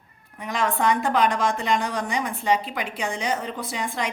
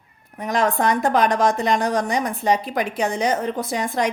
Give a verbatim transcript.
നിങ്ങൾ അവസാനത്തെ പാഠഭാഗത്തിലാണ് വന്ന് മനസ്സിലാക്കി പഠിക്കുക. അതിൽ ഒരു ക്വസ്റ്റ്യൻ ആൻസർ ആയിട്ട്